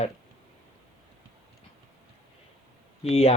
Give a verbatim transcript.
y